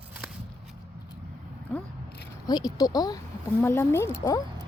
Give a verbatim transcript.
Oh, hoy, ito oh, pang malamig oh.